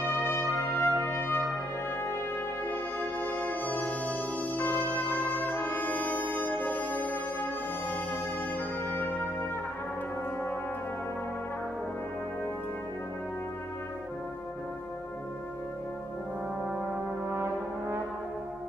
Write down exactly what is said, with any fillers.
(no speech)